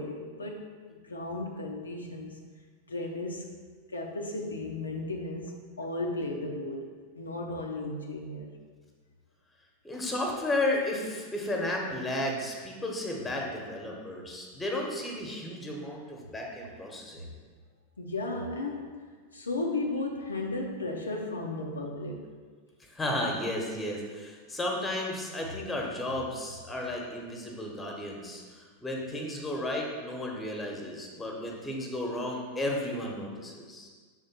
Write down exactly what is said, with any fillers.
But ground conditions, trellis capacity, maintenance all play the role, not only engineer. In software, if, if an app lags, people say bad developers. They don't see the huge amount of back-end processing. Yeah, and so we both handle pressure from the public. Ah, yes, yes. Sometimes I think our jobs are like invisible guardians. When things go right, no one realizes, but when things go wrong, everyone notices.